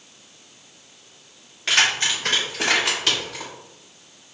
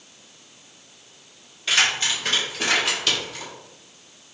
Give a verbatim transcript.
(no speech)